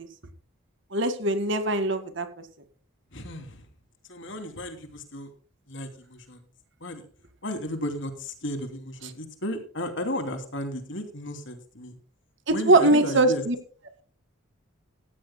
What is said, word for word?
is, unless you were never in love with that person. So my own is, why do people still like emotions? Why do, why is everybody not scared of emotions? It's very I, I don't understand it. It makes no sense to me. It's When you what enter, makes us yes, hu-